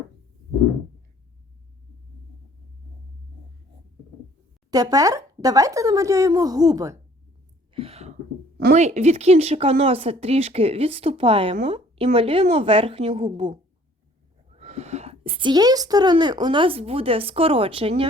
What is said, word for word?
Тепер давайте намалюємо губи. Ми від кінчика носа трішки відступаємо і малюємо верхню губу. З цієї сторони у нас буде скорочення.